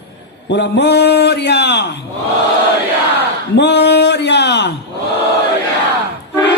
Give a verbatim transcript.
बोला मोरया मोरया मोरया।